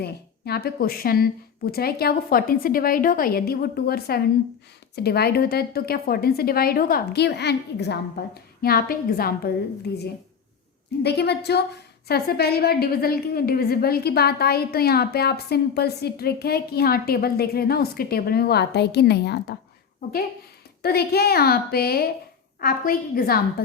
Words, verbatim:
यहाँ पे क्वेश्चन पूछ रहा है क्या वो फोर्टीन से डिवाइड होगा, यदि वो टू और सेवन से डिवाइड होता है तो क्या फोर्टीन से डिवाइड होगा। गिव एन एग्जाम्पल, यहाँ पे एग्जाम्पल दीजिए। देखिए बच्चों, सबसे पहली बार डिविजल की डिविजिबल की बात आई तो यहाँ पे आप सिंपल सी ट्रिक है कि यहाँ टेबल देख लेना, उसके टेबल में वो आता है कि नहीं आता। ओके, तो देखिए यहाँ पे आपको एक एग्जाम्पल